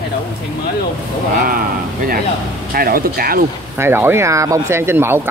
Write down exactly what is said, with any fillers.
Thay đổi bông sen mới luôn. Đúng rồi. À, cả nhà. Thay đổi tất cả luôn. Thay đổi uh, bông sen trên mộ.